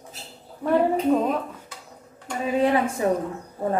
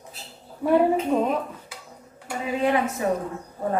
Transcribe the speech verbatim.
Mara na po. Maria lang so. Wala.